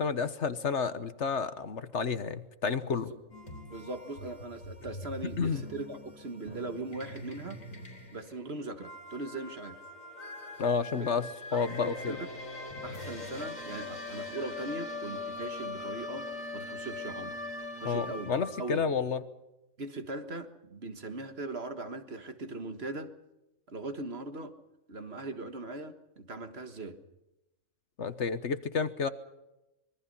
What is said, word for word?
السنة دي أسهل سنة قابلتها مريت عليها يعني في التعليم كله. بالظبط. بص انا انا السنه دي نفسي ترجع، اقسم بالله لو يوم واحد منها بس من غير مذاكره. تقول لي ازاي؟ مش عارف. اه عشان بقى الصحاب بقى احسن وكده. سنه، احسن سنه يعني. انا في اولى وثانيه كنت فاشل بطريقه ما تتوصفش يا عمر. فاشل اه مع قوي نفس قوي. الكلام والله. جيت في ثالثه بنسميها كده بالعربي، عملت حته ريمونتادا. لغايه النهارده لما اهلي بيقعدوا معايا، انت عملتها ازاي؟ انت انت جبت كام كده؟